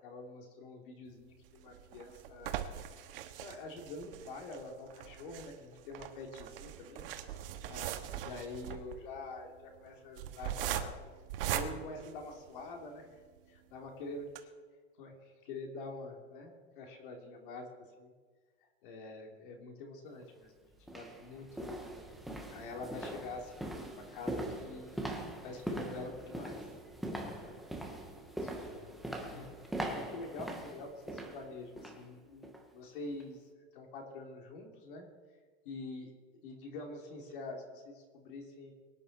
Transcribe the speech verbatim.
Ela mostrou um videozinho aqui de uma criança ajudando o pai a lavar o cachorro, né? Que a gente tem uma petzinha também. E aí eu já, já começo a ajudar. Ele começa a dar uma suada, né? Dá uma querer, querer dar uma, né? Uma choradinha básica, assim. É, é muito emocionante mesmo. A gente tá muito. Aí ela vai chegar assim pra casa e vai escutando ela porque ela. Muito legal, muito legal que vocês se planejam. Assim. Vocês estão quatro anos juntos, né? E, e digamos assim, se, a, se vocês descobrissem